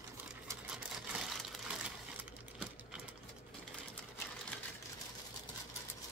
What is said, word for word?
(no speech)